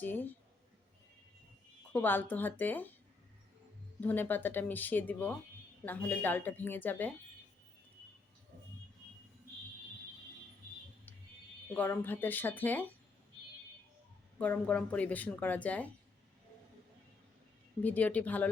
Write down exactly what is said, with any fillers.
মিষ্টি। খুব আলতো হাতে ধনে পাতাটা মিশিয়ে দিব, না হলে ডালটা ভেঙে যাবে। গরম ভাতের সাথে গরম গরম পরিবেশন করা যায়। ভিডিওটি ভালো